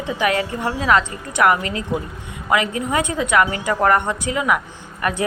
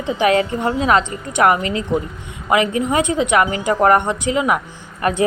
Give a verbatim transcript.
তো তাই আর কি ভাবলাম যে না আজকে একটু চাউমিনই করি, অনেক দিন হয়েছে তো চাউমিনটা করা হচ্ছিল না। আর যে